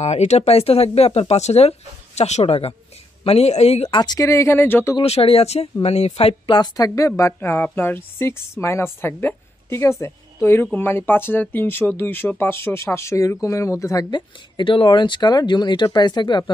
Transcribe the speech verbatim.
আর এটার প্রাইসটা থাকবে আপনার পাঁচ হাজার চারশো টাকা। মানে এই আজকের এখানে যতগুলো শাড়ি আছে মানে ফাইভ প্লাস থাকবে, বাট আপনার সিক্স মাইনাস থাকবে, ঠিক আছে। তো এরকম মানে পাঁচ হাজার তিনশো দুইশো পাঁচশো সাতশো এরকমের মধ্যে থাকবে। এটা হলো অরেঞ্জ কালার, যেমন এটার প্রাইস থাকবে আপনার